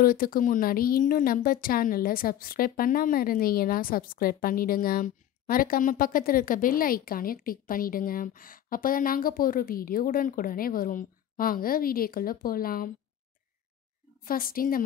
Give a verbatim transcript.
போகிறதுக்கு முன்னாடி இன்னும் நம்ம சேனலை சப்ஸ்கிரைப் பண்ணாமல் இருந்தீங்கன்னா சப்ஸ்கிரைப் பண்ணிவிடுங்க. மறக்காமல் பக்கத்தில் இருக்க பெல் ஐக்கானே கிளிக் பண்ணிவிடுங்க. அப்போ தான் நாங்கள் போடுற வீடியோ உடனுக்குடனே வரும். வாங்க வீடியோக்குள்ளே போகலாம். ஃபஸ்ட் இந்த